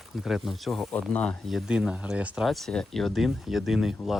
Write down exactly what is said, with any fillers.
Конкретно в цього одна єдина реєстрація і один єдиний власник.